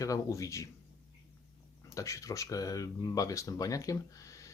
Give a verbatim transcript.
się tam uwidzi. Tak się troszkę bawię z tym baniakiem.